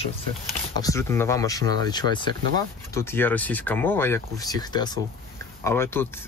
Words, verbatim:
Це абсолютно нова машина, вона відчувається як нова. Тут є російська мова, як у всіх Тесл, але тут